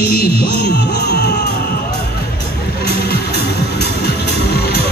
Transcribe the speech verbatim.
Ivan.